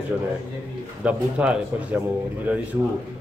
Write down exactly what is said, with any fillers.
da buttare, poi ci siamo ritirati su.